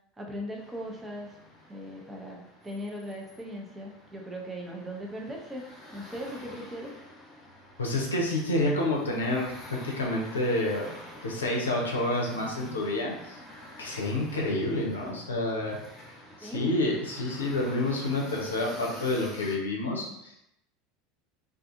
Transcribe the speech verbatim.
aprender cosas, eh, para tener otra experiencia, yo creo que ahí no hay donde perderse. No sé, ¿tú qué prefieres? Pues es que sí sería como tener prácticamente de seis a ocho horas más en tu día, que sería increíble, ¿no? O sea, sí, sí, sí, dormimos una tercera parte de lo que vivimos.